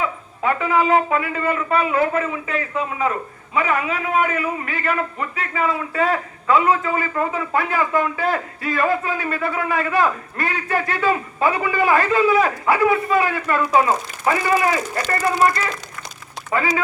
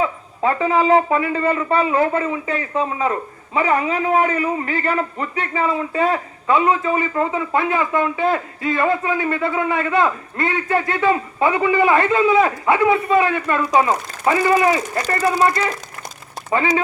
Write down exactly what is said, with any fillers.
పట్టణాల్లో పన్నెండు వేల రూపాయలు లోబడి ఉంటే ఇస్తామన్నారు. మరి అంగన్వాడీలు మీకేమైనా బుద్ధి జ్ఞానం ఉంటే కళ్ళు చెవులు ప్రభుత్వం పనిచేస్తా ఉంటే ఈ వ్యవస్థలన్నీ మీ దగ్గర ఉన్నాయి కదా, మీరు ఇచ్చే జీతం పదకొండు వేల ఐదు వందలే అది మర్చిపోయారని చెప్పి అడుగుతున్నాం. పన్నెండు వేల ఎట్టయితుంది మాకి? పన్నెండు